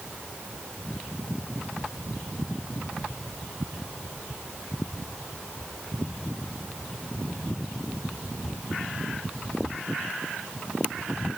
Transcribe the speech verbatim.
(no speech)